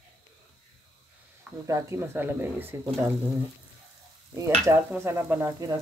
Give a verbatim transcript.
बाकी मसाला मैं इसी को डाल दूँगी। ये अचार का मसाला बना के रख